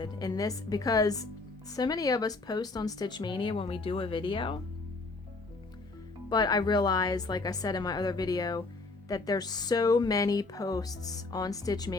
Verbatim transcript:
in this, because so many of us post on Stitch Mania when we do a video, but I realized, like I said in my other video, that there's so many posts on Stitch Mania